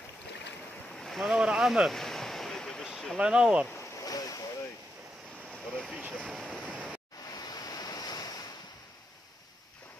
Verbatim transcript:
الله ينور عامر. الله ينور عليك وعليك ولا فيش.